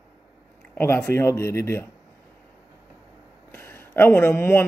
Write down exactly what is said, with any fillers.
ọ ga-afụ ihe ọ ga-eri dị ya. E nwere mmụọ